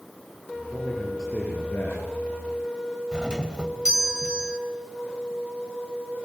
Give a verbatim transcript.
Only mistake is that.